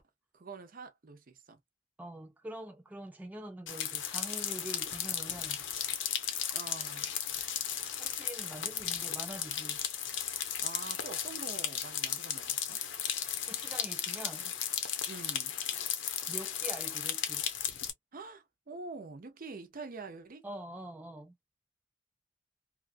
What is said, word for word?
그거는 사 놓을 수 있어. 어 그런 그런 쟁여 놓는 거 이제 바늘을 쟁여 놓으면 어. 사실은 만들 수 있는 게 많아지지. 아 또 어떤 거 많이 만들어 먹었어? 고추장에 있으면 음. gnocchi 알지? gnocchi. 오 gnocchi 이탈리아 요리? 어어어.